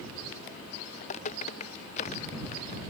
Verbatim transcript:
(no speech)